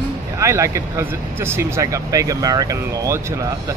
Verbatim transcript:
I like it because it just seems like a big American lodge, and a, the